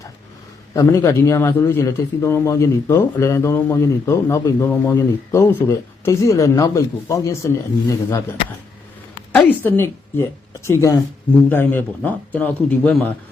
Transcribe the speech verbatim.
ဒါမနစ်ကဒီနေရာမှာဆိုလို့ရှိရင်လည်းထိပ်စီးသုံးလုံးပေါင်းခြင်းတွေသုံးအလယ်တိုင်းသုံးလုံးပေါင်းခြင်းတွေသုံးနောက်ပိတ်သုံးလုံးပေါင်းခြင်းတွေသုံးဆိုတဲ့ထိပ်စီးလည်းနောက်ပိတ်ကိုပေါင်းခြင်းစနစ်အနည်းနဲ့ကစားပြထားတယ်အဲ့ဒီစနစ်ရဲ့အခြေခံမူတိုင်းပဲပေါ့နော်ကျွန်တော်အခုဒီဘက်မှာ